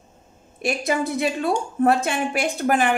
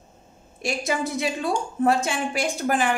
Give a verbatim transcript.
एक चमची जेटलू मरचानी पेस्ट बनावे